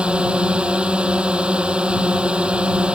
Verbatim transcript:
(no speech)